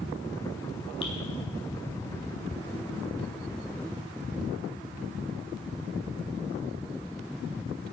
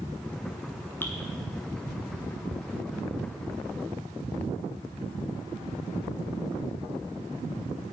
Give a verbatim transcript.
(no speech)